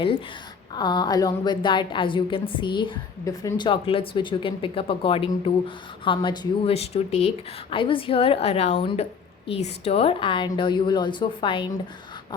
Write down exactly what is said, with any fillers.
Uh, along with that, as you can see, different chocolates which you can pick up according to how much you wish to take. I was here around Easter, and uh, you will also find